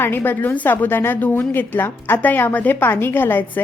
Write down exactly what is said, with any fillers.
पाणी बदलून साबुदाणा धुवून घेतला. आता यामध्ये पाणी घालायचंय.